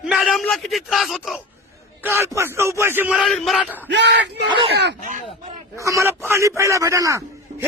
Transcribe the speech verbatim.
मॅडमला किती त्रास होतो. कालपासून उपाशी मराठी मराठा आम्हाला पाणी प्यायला भेटेना.